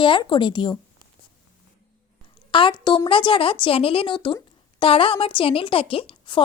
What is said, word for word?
Share করে দিও। আর তোমরা যারা চ্যানেলে নতুন তারা আমার চ্যানেলটাকে